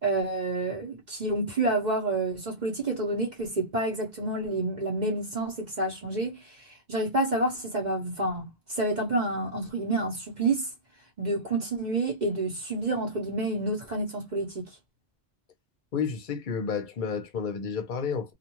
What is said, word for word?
euh, qui ont pu avoir euh, sciences politiques, étant donné que c'est pas exactement les- la même licence et que ça a changé. J'arrive pas à savoir si ça va, enfin, si ça va être un peu un, entre guillemets, un supplice de continuer et de subir, entre guillemets, une autre année de sciences politiques. Oui, je sais que bah, tu m'as, tu m'en avais déjà parlé. En